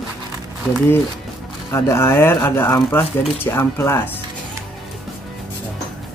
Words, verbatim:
Jadi ada air, ada amplas, jadi Ciamplas.